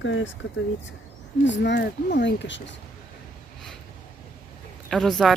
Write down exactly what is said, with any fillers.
КС Катовіце. Не знаю, маленьке щось. Розар.